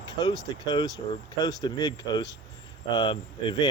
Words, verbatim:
coast to coast or coast to mid coast um, event.